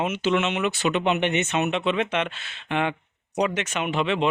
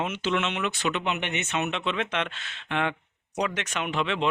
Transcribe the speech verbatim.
sound তুলনামূলক ছোটো পাম্পটা যেই সাউন্ডটা করবে তার অর্ধেক সাউন্ড হবে